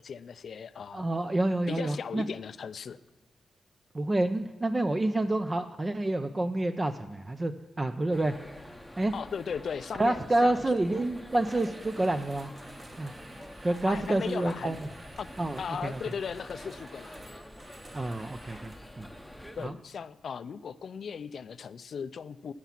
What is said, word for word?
建那些呃哦有有有比较小一点的城市。不会，那边我印象中好好像也有个工业大城哎，还是啊不是对，哎哦对对对，上面格拉斯是已经万世苏格兰的啦，格格拉斯是有开哦哦对对对，那个是苏格兰。哦 OK OK 嗯，对，像啊、呃、如果工业一点的城市中部。